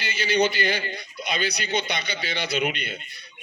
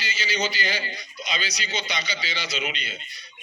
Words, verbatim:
नहीं होती है, तो अवेसी को ताकत देना जरूरी है।